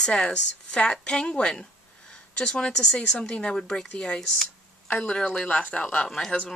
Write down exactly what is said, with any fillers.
says Fat Penguin. Just wanted to say something that would break the ice. I literally laughed out loud. My husband